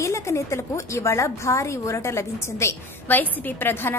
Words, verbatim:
కీలక నేతలకు ఇవాళ భారీ ఊరట లభించింది. వైసీపీ ప్రధాన